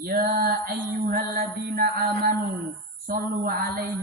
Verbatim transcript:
Ya ayyuhalladzina amanu shollu alaihi